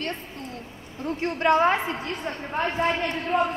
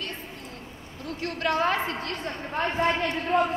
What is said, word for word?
Руки убрала, сидишь, закрываешь заднее бедро.